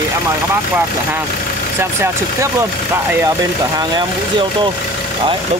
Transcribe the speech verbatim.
Em mời các bác qua cửa hàng xem xe trực tiếp luôn tại bên cửa hàng em Vũ Diêu ô tô. Đấy,